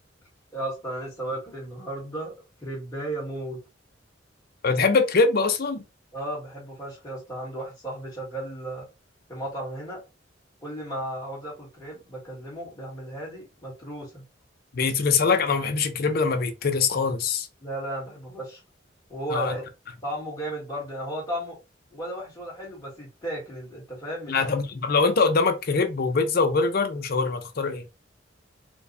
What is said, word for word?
يا اسطى انا لسه واكل النهارده كريبايه موت. بتحب الكريب اصلا؟ اه بحبه فشخ يا اسطى. عندي واحد صاحبي شغال في مطعم هنا، كل ما عاوز اكل كريب بكلمه بيعملها لي متروسه. بيترسها لك؟ انا ما بحبش الكريب لما بيترس خالص. لا لا انا بحبه فشخ. آه، وهو أنت- طعمه جامد برضه، يعني هو طعمه ولا وحش ولا حلو، بس يتاكل. انت أنت فاهم، لا، مش طب طب لو انت قدامك كريب وبيتزا وبرجر وشاورما تختار ايه؟